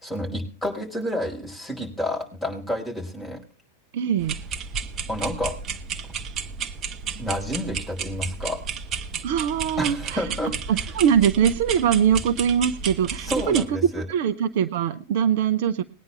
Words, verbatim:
そのいっかげつぐらい過ぎた段階でですね、ええ。あ、なんか馴染んできたと言いますか。ああ、あ、そうなんですね。住めば都と言いますけど、やっぱそうり1ヶなんです。月ぐらい経てば、だんだん徐々